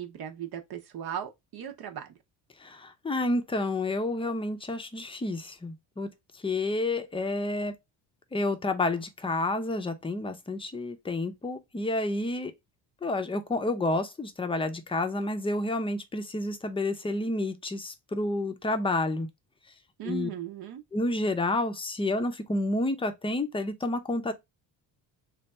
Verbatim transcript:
a vida pessoal e o trabalho? Ah, então, eu realmente acho difícil, porque, eh, eu trabalho de casa já tem bastante tempo, e aí eu acho eu co eu gosto de trabalhar de casa, mas eu realmente preciso estabelecer limites para o trabalho. E, Uhum. no geral, se eu não fico muito atenta, ele toma conta